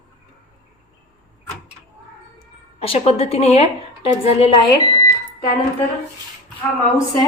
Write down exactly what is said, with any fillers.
अशा पद्धतीने हे टच झालेलं आहे. त्यानंतर हा माऊस आहे.